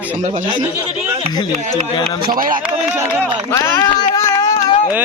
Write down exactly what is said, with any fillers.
আমরা পাশে সবাই রাখতে হবে।